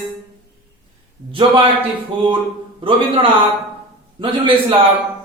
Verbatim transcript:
জবা একটি ফুল, রবীন্দ্রনাথ, নজরুল ইসলাম,